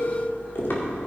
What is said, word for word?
(no speech)